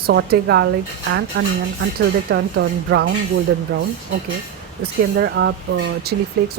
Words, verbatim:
Saute garlic and onion until they turn turn brown, golden brown. Okay, इसके अंदर आप chilli flakes